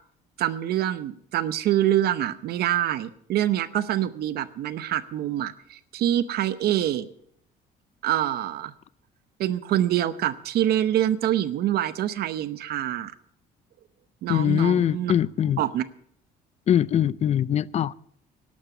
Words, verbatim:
จำเรื่องจำชื่อเรื่องอ่ะไม่ได้เรื่องเนี้ยก็สนุกดีแบบมันหักมุมอ่ะที่พระเอกเอ่อเป็นคนเดียวกับที่เล่นเรื่องเจ้าหญิงวุ่นวายเจ้าชายเย็นชาน้องน้องน้องออกไหมอืมอืมอืมนึกออก